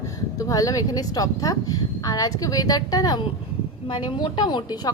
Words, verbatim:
তো ভাবলাম এখানে স্টপ থাক। আর আজকে ওয়েদারটা না মানে মোটামুটি